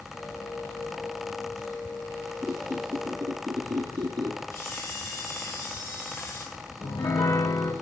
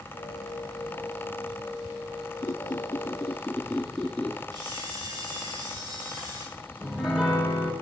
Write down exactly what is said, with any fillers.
(no speech)